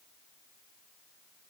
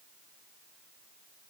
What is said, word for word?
(no speech)